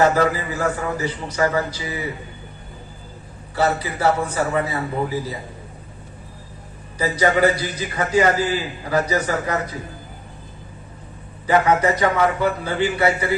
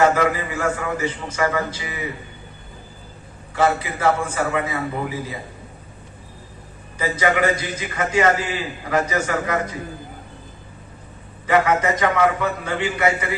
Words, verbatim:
आदरणीय विलासराव देशमुख साहेबांची कारकीर्द आपण सर्वांनी अनुभवलेली आहे। त्यांच्याकडे जी जी खाती आली राज्य सरकारची, त्या खात्याच्या मार्फत नवीन काहीतरी